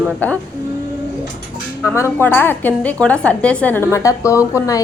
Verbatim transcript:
అనమాట. మనం కూడా కింద కూడా సర్దేశాను అనమాట. తోముకున్నాయి